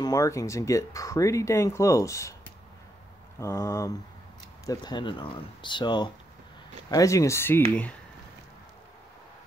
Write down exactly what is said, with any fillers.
markings and get pretty dang close, um, depending on. So as you can see,